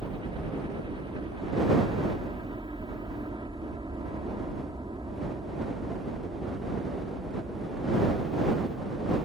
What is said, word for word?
(no speech)